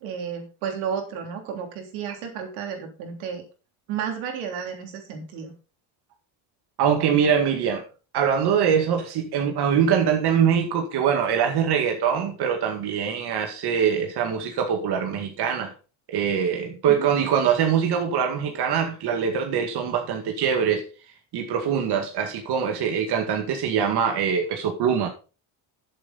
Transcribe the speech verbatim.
eh, pues lo otro, ¿no? Como que sí hace falta de repente más variedad en ese sentido. Aunque mira, Miriam, hablando de eso, sí, em, hay un cantante en México que, bueno, él hace reggaetón, pero también hace esa música popular mexicana. Eh, pues cuando, y cuando hace música popular mexicana, las letras de él son bastante chéveres y profundas, así como ese, el cantante se llama eh, Peso Pluma.